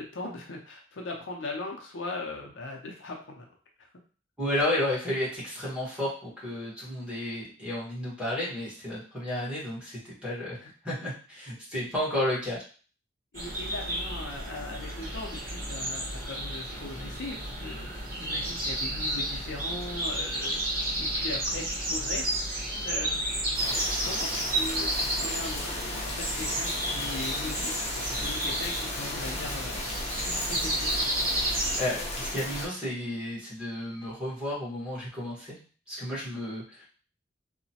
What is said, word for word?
le temps de soit d'apprendre la langue, soit, heu, bah, de faire apprendre la langue. Ou alors il aurait fallu être extrêmement fort pour que tout le monde ait ait envie de nous parler, mais c'était notre première année, donc c'était pas le c'était pas encore le cas. Et et là maintenant, a a avec le temps, depuis, ça ça a pas mal de progressé, parce que j'imagine qu'il y a des niveaux différents, heu, et puis après tu progresses. Heu, comment tu peux tu peux un peu faire quelqu'un qui est bloqué, ou quelqu'un qui peut on va dire, heu, plus progresser? Heu, ce qui est amusant, c'est c'est de me revoir au moment où j'ai commencé. Parce que moi je me